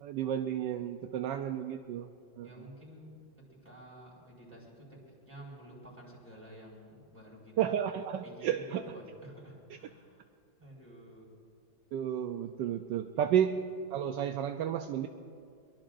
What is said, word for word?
Eee, dibanding yang ketenangan begitu, Ya heeh. mungkin ketika meditasi itu tekniknya melupakan segala yang baru kita pikirin gitu, Mas. Aduh. Betul betul betul. Tapi kalau saya sarankan, Mas, mending